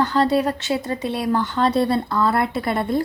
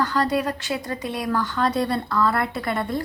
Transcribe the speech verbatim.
മഹാദേവ ക്ഷേത്രത്തിലെ മഹാദേവൻ ആറാട്ടുകടവിൽ